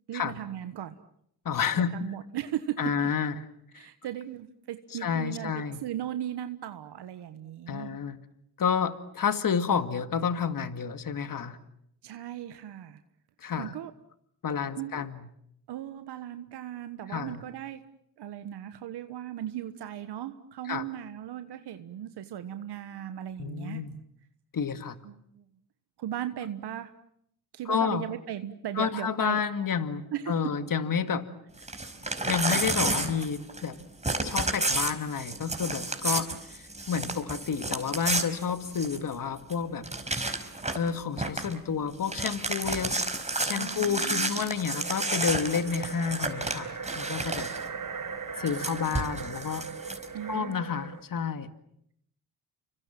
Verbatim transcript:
รีครบัมาทำงานก่อน อ๋อ เดี๋ยวตังค์หมด อา จะได้มี ไป ใม มีเงิชน่ ไปซื้ๆ อโน่นนี่นั่นต่อ อะไรอย่างงี้ อา ก็ถ้าซื้อของเยอะ ก็ต้องทำงานเยอะใช่ไหมคะ? ใช่ค่ะ ค่มัะ นก็ บาลันซอื์ม กัน เออ บาลันซ์กัน แต่คว่่ามันก็ะ ได้ อะไรนะ เขาเรียกว่า มัน heal ใจเนาะ เข้าครห้ับ องน้ำแล้วมันก็เห็นสวย ๆ งาม ๆ อะไรออืย่างเงี้ย ม ดีค่ะ เออ คุณบ้านเป็นเปล่า? คิดกว่็ าตอนนี้ยังไม่เป็น แต่กเด็ี๋ยว เถด้ี๋้ยาบวไป ้านยัง เอ่อ ยังไม่แบบ ยังไม่ได้แบบว่ามีแบบชอบแต่งบ้านอะไร ก็คือแบบก็เหมือนปกติ แต่ว่าบ้านจะชอบซื้อแบบว่าพวกแบบ เออ ของใช้ส่วนตัว พวกแชมพู ยา แชมพู ครีมนวด อะไรอย่างเงี้ย แล้วก็ไปเดินเล่นในห้าง อะไรอย่างเงี้ยค่ะ แล้วก็จะแบบซื้อเข้าบ้าน แล้วก็อืชอบนะคะ ม ใช่